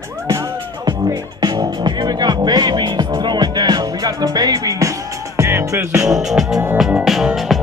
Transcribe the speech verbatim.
We even got babies throwing down. We got the babies getting busy.